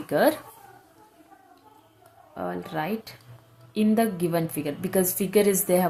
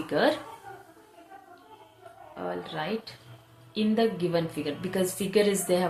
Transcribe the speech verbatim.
figure. All right, in the given figure, because figure is there